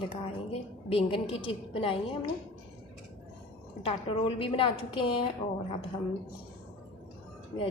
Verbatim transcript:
लगाएंगे। बैंगन की चिप्स बनाई है हमने, पोटैटो रोल भी बना चुके हैं और अब हम